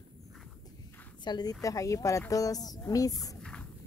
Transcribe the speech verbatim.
Saluditos ahí para todos mis